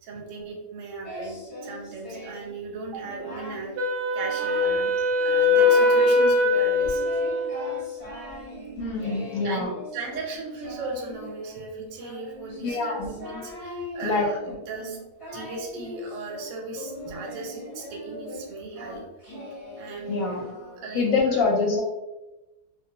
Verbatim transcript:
something it may happen sometimes, and you don't have even have cash in hand, uh, then situations could arise. Hmm, And yeah. transaction fees also nowadays, if it's a for digital Yes. payments, Like, uh, the s- G S T or service charges it's taking is very high. And yeah. uh, like Hidden uh, charges.